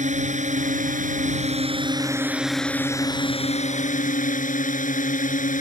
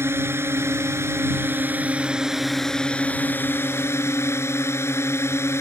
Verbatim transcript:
(no speech)